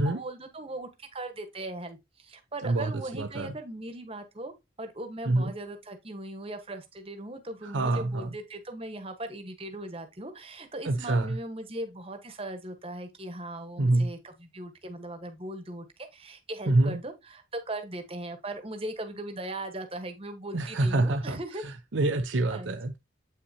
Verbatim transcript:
उनको हुँ। बोल दो तो वो उठ के कर देते हैं हेल्प। पर अगर बहुत अच्छी वहीं बात कहीं है। अगर मेरी बात हो और वो मैं हुँ, बहुत हुँ। ज़्यादा थकी हुई हूँ या फ्रस्ट्रेटेड हूँ, तो फिर मुझे हाँ, बोल हाँ। देते तो मैं यहाँ पर इरिटेट हो जाती हूँ। तो इस अच्छा। मामले में मुझे बहुत ही सहज होता है कि हाँ, वो हुँ, हुँ। मुझे कभी भी उठ के मतलब अगर बोल दो उठ के कि हुँ, हेल्प कर हुँ। दो, तो कर देते हैं। पर मुझे ही कभी-कभी दया आ जाता है कि मैं बोलती नहीं हूँ। नहीं, अच्छी हाँ बात है। जी।